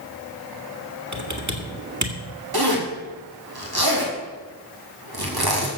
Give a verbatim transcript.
(no speech)